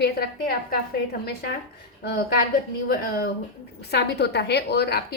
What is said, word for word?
faith रखते हैं, आपका फेथ हमेशा कारगर साबित होता है और आपकी